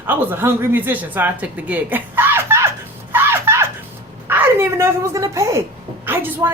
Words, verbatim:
I was a hungry musician, so I took the gig. I didn't even know if it was going to pay. I just wanted